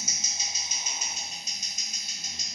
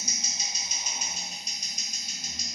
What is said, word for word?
(no speech)